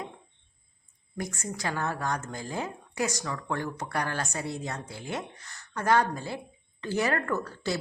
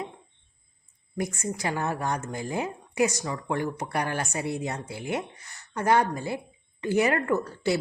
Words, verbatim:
Mixing ಚೆನ್ನಾಗಿ ಆದಮೇಲೆ taste ನೋಡ್ಕೊಳ್ಳಿ, ಉಪ್ಪು ಖಾರ ಎಲ್ಲ ಸರಿ ಇದೆಯಾ ಅಂತೇಳಿ. ಅದಾದಮೇಲೆ ಎರಡು ಟೇಬಲ್